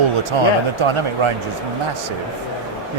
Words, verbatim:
all the time, yeah. And the dynamic range is massive.